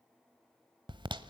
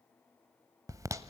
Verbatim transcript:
(no speech)